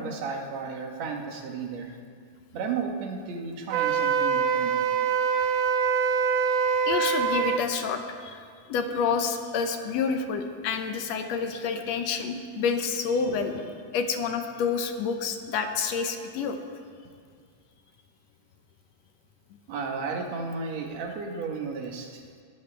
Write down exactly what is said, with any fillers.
sci-fi or fantasy reader, but I'm open to trying something different. You should give it a shot. The prose is beautiful and the psychological tension builds so well. It's one of those books that stays with you. I'll add it on my ever-growing list.